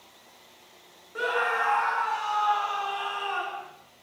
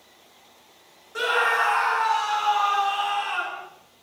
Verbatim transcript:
(no speech)